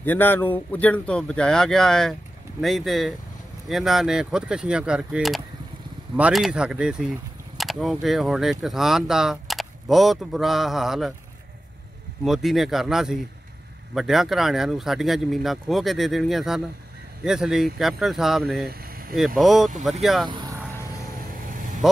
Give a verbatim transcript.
ਜਿਨ੍ਹਾਂ ਨੂੰ ਉੱਜੜਨ ਤੋਂ ਬਚਾਇਆ ਗਿਆ ਹੈ, ਨਹੀਂ ਤੇ ਇਹਨਾਂ ਨੇ ਖੁਦਕਸ਼ੀਆਂ ਕਰਕੇ ਮਰ ਹੀ ਸਕਦੇ ਸੀ, ਕਿਉਂਕਿ ਹੁਣ ਇਹ ਕਿਸਾਨ ਦਾ ਬਹੁਤ ਬੁਰਾ ਹਾਲ ਮੋਦੀ ਨੇ ਕਰਨਾ ਸੀ। ਵੱਡਿਆਂ ਘਰਾਣਿਆਂ ਨੂੰ ਸਾਡੀਆਂ ਜ਼ਮੀਨਾਂ ਖੋਹ ਕੇ ਦੇ ਦੇਣੀਆਂ ਸਨ। ਇਸ ਲਈ ਕੈਪਟਨ ਸਾਹਿਬ ਨੇ ਇਹ ਬਹੁਤ ਵਧੀਆ